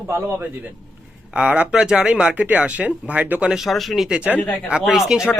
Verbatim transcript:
ভালোভাবে দিবেন। আর আপনারা যারাই মার্কেটে আসেন ভাইয়ের দোকানে সরাসরি নিতে চান, আপনার স্ক্রিনশট